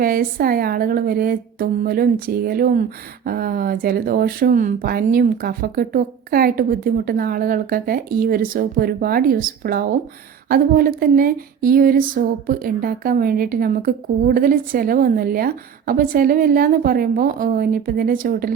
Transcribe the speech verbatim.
വയസ്സായ ആളുകൾ വരെ തുമ്മലും ചീകലും ജലദോഷവും പനിയും കഫക്കെട്ടും ഒക്കെ ആയിട്ട് ബുദ്ധിമുട്ടുന്ന ആളുകൾക്കൊക്കെ ഈ ഒരു സോപ്പ് ഒരുപാട് യൂസ്ഫുൾ ആവും. അതുപോലെ തന്നെ ഈ ഒരു സോപ്പ് ഉണ്ടാക്കാൻ വേണ്ടിയിട്ട് നമുക്ക് കൂടുതൽ ചിലവൊന്നുമില്ല. അപ്പോൾ ചിലവില്ല എന്ന് പറയുമ്പോൾ ഇനിയിപ്പോൾ ഇതിൻ്റെ ചുവട്ടിൽ